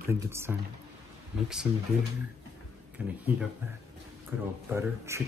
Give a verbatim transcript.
Then get some, make some dinner. Gonna heat up that good old butter chicken.